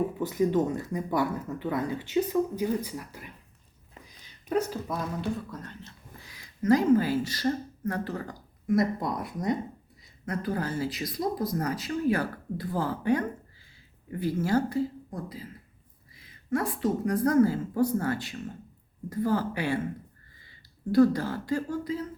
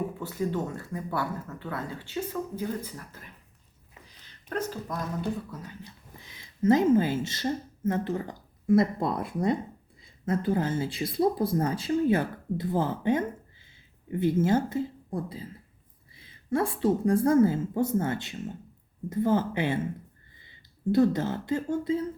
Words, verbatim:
послідовних непарних натуральних чисел ділиться на три. Приступаємо до виконання. Найменше натура... непарне натуральне число позначимо як два ен відняти один. Наступне за ним позначимо два ен додати один